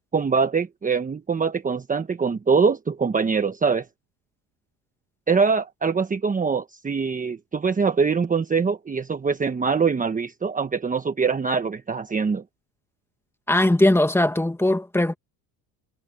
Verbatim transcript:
combate, eh, un combate constante con todos tus compañeros, ¿sabes? Era algo así como si tú fueses a pedir un consejo y eso fuese malo y mal visto, aunque tú no supieras nada de lo que estás haciendo. Ah, entiendo. O sea, tú por